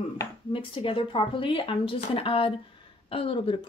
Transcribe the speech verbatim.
mixed together properly, I'm just gonna add a little bit of